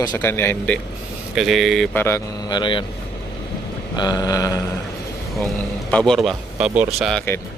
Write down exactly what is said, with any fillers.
Sa kanya hindi. Kasi parang ano yun, uh, kung pabor ba? Pabor sa akin.